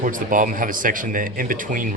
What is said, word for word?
towards the bottom, have a section that in between